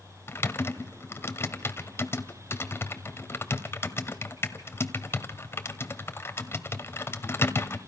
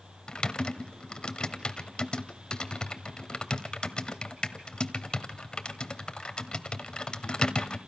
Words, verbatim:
(no speech)